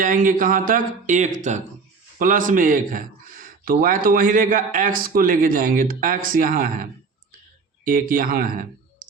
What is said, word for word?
जाएंगे कहाँ तक, एक तक, प्लस में एक है तो y तो वहीं रहेगा, x को लेके जाएंगे तो x यहाँ है, एक यहाँ है,